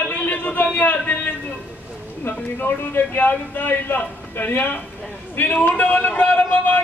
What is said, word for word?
ನಿಲ್ಲಿಸು ತಂಗಿಯ ನಿಲ್ಲಿಸು. ನಮಗೆ ನೋಡುವುದಕ್ಕೆ ಆಗುತ್ತಾ ಇಲ್ಲ ಕಣಿಯ. ನೀನು ಊಟವನ್ನು ಪ್ರಾರಂಭ ಮಾಡಿ.